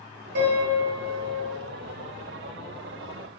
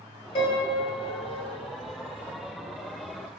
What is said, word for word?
(no speech)